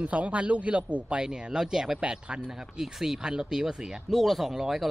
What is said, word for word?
สองพันลูกที่เราปลูกไปเนี่ยเราแจกไป แปดพัน นะครับอีก สี่พัน เราตีว่าเสียลูกละสองร้อยก็